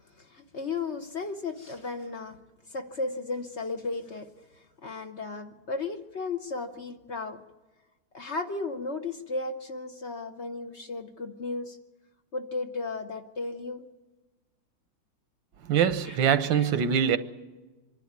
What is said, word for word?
You sense it when uh, success isn't celebrated, and uh, real friends uh, feel proud. Have you noticed reactions uh, when you shared good news? What did uh, that tell you? Yes, reactions revealed